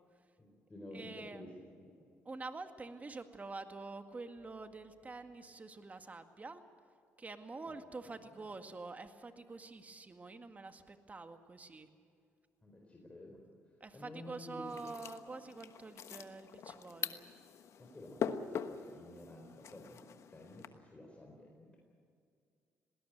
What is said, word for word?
E una volta invece ho provato quello del tennis sulla sabbia, che è molto faticoso, è faticosissimo, io non me l'aspettavo così. Vabbè, ci credo. È faticoso quasi quanto il, il beach volley.